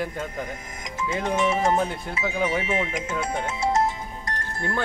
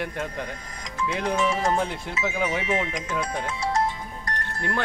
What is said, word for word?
ಅಂತ ಹೇಳ್ತಾರೆ. ಬೇಲೂರವರು ನಮ್ಮಲ್ಲಿ ಶಿಲ್ಪಕಲಾ ವೈಭವ ಉಂಟು ಅಂತ ಹೇಳ್ತಾರೆ. ನಿಮ್ಮ